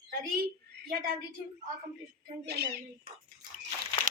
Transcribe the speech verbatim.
Ready? Yet everything are complete. Thank you and everything.